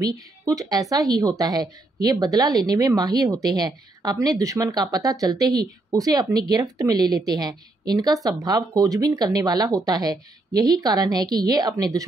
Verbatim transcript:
भी कुछ ऐसा ही होता है। ये बदला लेने में माहिर होते हैं। अपने दुश्मन का पता चलते ही उसे अपनी गिरफ्त में ले लेते हैं। इनका स्वभाव खोजबीन करने वाला होता है। यही कारण है कि ये अपने दुश्मन